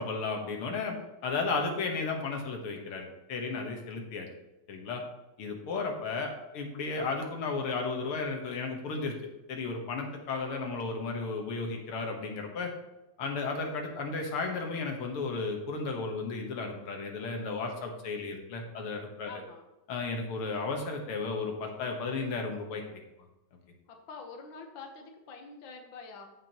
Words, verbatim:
கொள்ளலாம் அப்படின்னோனே, அதாவது அதுக்கும் என்னைய தான் பணம் செலுத்த வைக்கிறாரு. சரின்னு அதையும் செலுத்தியாச்சு. சரிங்களா? இது போறப்ப இப்படியே அதுக்கும் நான் ஒரு ரூ. அறுபது எனக்கு எனக்கு புரிஞ்சிருச்சு. சரி இவரு பணத்துக்காக தான் நம்மள ஒரு மாரி உபயோகிக்கிறார் அப்படிங்கிறப்ப, அந்த அதற்கடுத்து அன்றைய சாயந்திரமே எனக்கு வந்து ஒரு குறுந்தகவல் வந்து இதுல அனுப்புறாரு. எதுல இந்த WhatsApp செயலி இருக்குல்ல, அதுல அனுப்புறாரு. ஆமா. அ எனக்கு ஒரு அவசர தேவை. ஒரு பத்தாயிரம் ரூ. பதினைந்தாயிரம் கிடைக்குமா? அப்படின்னு. அப்பா ஒரு நாள் பார்த்ததுக்கு ரூ. பதினைந்தாயிரம்